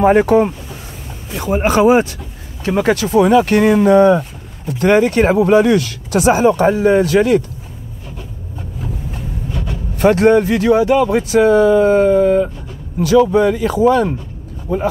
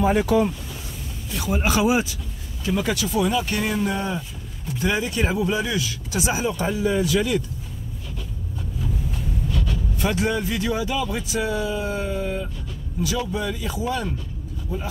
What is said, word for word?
السلام عليكم الاخوه الاخوات. كما كتشوفوا هنا كاينين الدراري كيلعبوا بلا لوج تزحلق على الجليد. في هذا الفيديو هذا بغيت نجاوب الاخوان والاخوات